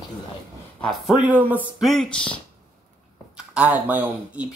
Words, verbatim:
Because I have freedom of speech. I have my own E P